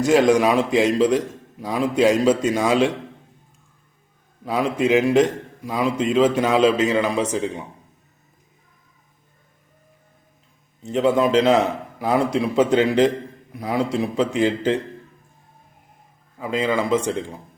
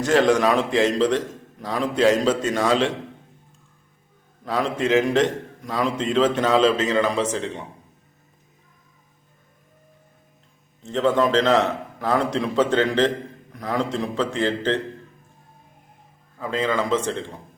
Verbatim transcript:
அஞ்சு அல்லது நானூற்றி ஐம்பது, நானூற்றி ஐம்பத்தி நாலு, நானூற்றி ரெண்டு, நானூற்றி இருபத்தி நாலு அப்படிங்கிற நம்பர்ஸ் எடுக்கலாம். இங்கே பார்த்தோம் அப்படின்னா நானூற்றி முப்பத்தி ரெண்டு, நானூற்றி முப்பத்தி எட்டு அப்படிங்கிற நம்பர்ஸ் எடுக்கலாம்.